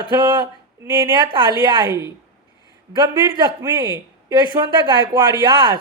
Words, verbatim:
नेण्यात आले आहे. गंभीर जखमी यशवंत गायकवाड यास